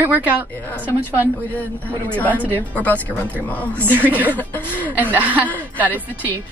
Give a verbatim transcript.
Great workout. Yeah. So much fun. We did. What are we time. about to do? We're about to go run three miles. There we go. And that, that is the tea.